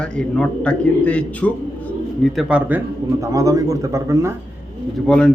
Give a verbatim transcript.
এই নটটা কিনতে ইচ্ছুক নিতে পারবেন, কোনো দামাদামি করতে পারবেন না। যদি বলেন